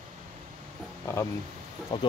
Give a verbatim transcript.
Um, I've got